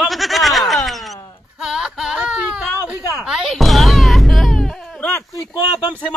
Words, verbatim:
Tuh kau juga. Urat, tuh kau bam